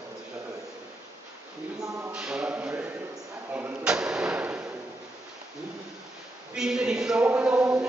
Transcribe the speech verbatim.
Bitte die Frage da unten.